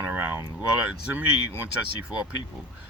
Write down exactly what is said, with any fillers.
around. Well, to me, when I see four people,